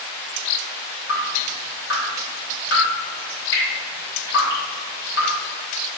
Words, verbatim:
(no speech)